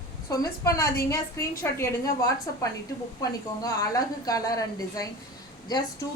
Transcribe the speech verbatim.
So miss பண்ணாதீங்க, screenshot எடுங்க, WhatsApp பண்ணிவிட்டு புக் பண்ணிக்கோங்க. அழகு colour and design, just two